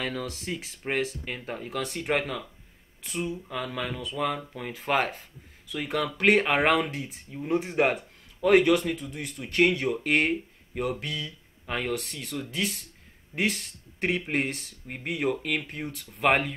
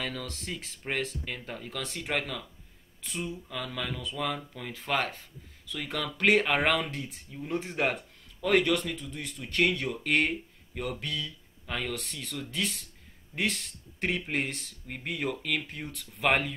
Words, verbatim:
minus six, press enter. You can see it right now, two and minus one point five. So you can play around it. You will notice that all you just need to do is to change your A, your B, and your C. So this this three place will be your input value.